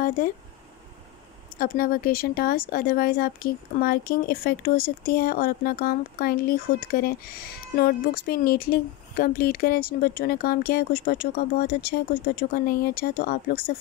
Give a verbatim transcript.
बाद है अपना वेकेशन टास्क, अदरवाइज़ आपकी मार्किंग इफ़ेक्ट हो सकती है। और अपना काम काइंडली खुद करें। नोटबुक्स भी नीटली कंप्लीट करें जिन बच्चों ने काम किया है। कुछ बच्चों का बहुत अच्छा है, कुछ बच्चों का नहीं अच्छा, तो आप लोग सब